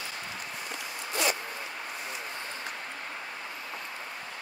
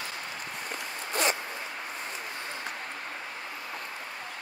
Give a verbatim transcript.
(no speech)